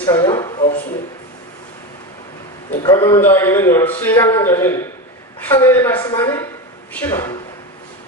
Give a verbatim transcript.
전혀 없습니다. 거듭난 자에게는 신령한 자신 하늘의 말씀만이 필요합니다.